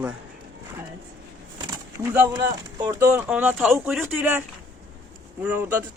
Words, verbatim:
Evet. Burada buna orada ona tavuk kuyruk diyorlar. Buna orada da